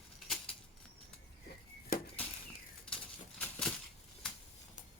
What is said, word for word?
(no speech)